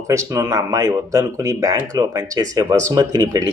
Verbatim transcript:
profession ఉన్న అమ్మాయి వద్దనుకుని బ్యాంకులో పనిచేసే వసుమతిని పెళ్లి